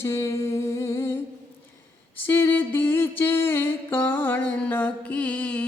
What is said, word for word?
शिरदीचे कान नाकी